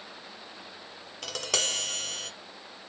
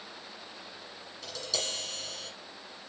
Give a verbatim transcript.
(no speech)